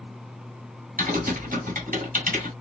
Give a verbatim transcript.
(no speech)